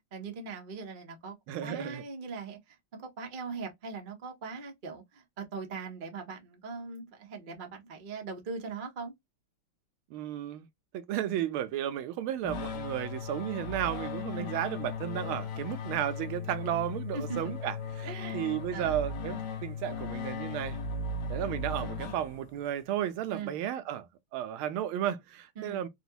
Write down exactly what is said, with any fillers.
Là như thế nào? Ví dụ là này nó có quá như là he nó có quá eo hẹp hay là nó có quá, kiểu, ờ, tồi tàn để mà bạn có phải để mà bạn phải, a, đầu tư cho nó không? Ừm, thực ra thì bởi vì là mình cũng không biết là mọi người thì sống như thế nào, mình cũng không đánh giá được bản thân đang ở cái mức nào trên cái thang đo mức độ sống cả. Thì bây Ờ. giờ nếu tình trạng của mình là như này, đấy là mình đang ở một cái phòng một người thôi, rất là Ừm. bé ở ở Hà Nội mà, nên Ừm. là